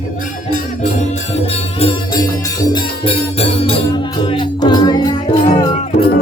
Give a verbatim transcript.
(no speech)